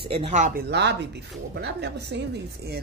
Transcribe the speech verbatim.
in Hobby Lobby before, but I've never seen these in